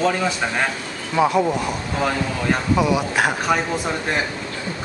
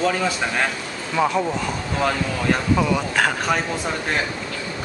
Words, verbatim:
終わりましたね。まあほぼ終わり、もうやっと解放されて